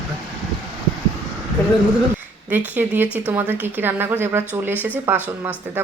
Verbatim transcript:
দেখিয়ে দিয়েছি তোমাদের কী কী রান্না করেছি, এবার চলে এসেছে বাসন মাজতে।